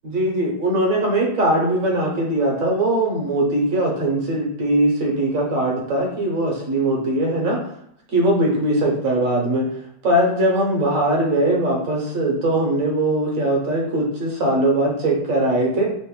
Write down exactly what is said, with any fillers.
जी, जी। उन्होंने हमें कार्ड भी बना के दिया था, वो मोती के ऑथेंटिसिटी का कार्ड था कि वो असली मोती है, है ना? कि वो बिक भी सकता है बाद में। पर जब हम बाहर गए वापस तो हमने वो क्या होता है कुछ सालों बाद चेक कराए थे